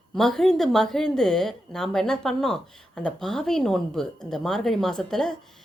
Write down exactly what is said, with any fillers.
மகிழ்ந்து மகிழ்ந்து நாம் என்ன பண்ணோம், அந்த பாவை நோன்பு இந்த மார்கழி மாதத்தில்